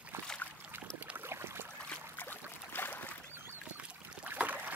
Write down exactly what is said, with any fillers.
(no speech)